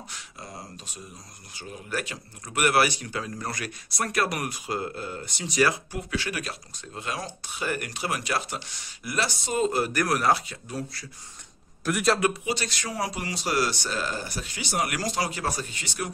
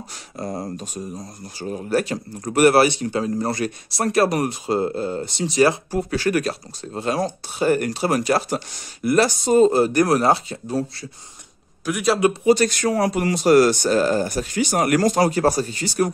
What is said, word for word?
euh, dans, ce, dans, dans ce genre de deck. Donc le Bod Avarice qui nous permet de mélanger cinq cartes dans notre euh, cimetière pour piocher deux cartes. Donc c'est vraiment très, une très bonne carte. L'assaut euh, des monarques, donc petite carte de protection hein, pour nos monstres euh, à sacrifice, hein, les monstres invoqués par sacrifice que vous